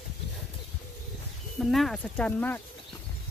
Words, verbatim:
มันน่าอัศจรรย์มาก